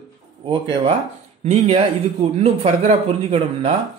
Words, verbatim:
ஓகேவா? நீங்க இதுக்கு இன்னும் ஃபர்தரா புரிஞ்சுக்கணும்னா